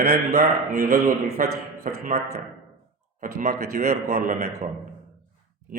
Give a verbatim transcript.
beneen ba muy ghazwatul fath fath Makka fath Makka ci weeru koor la nekkoon